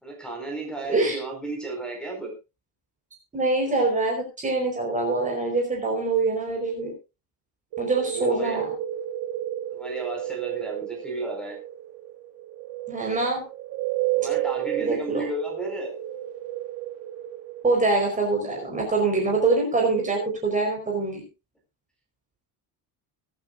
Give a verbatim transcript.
मतलब खाना नहीं खाया है, दिमाग भी नहीं चल रहा है क्या अब? नहीं चल रहा है, सच्ची में नहीं चल रहा, बहुत एनर्जी से डाउन हो गई है ना मेरी भी। मुझे बस मेरे को सोना है। तुम्हारी आवाज से लग रहा है, मुझे फील आ रहा है। है ना? तुम्हारा टारगेट कैसे देख लो, कंप्लीट होगा फिर? हो जाएगा, सब हो जाएगा, मैं करूंगी, मैं बता रही हूँ करूंगी, चाहे कुछ हो जाए मैं करूंगी।